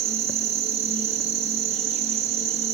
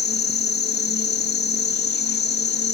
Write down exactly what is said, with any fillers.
(no speech)